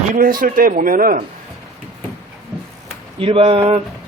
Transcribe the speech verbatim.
이루 했을 때 보면은 일반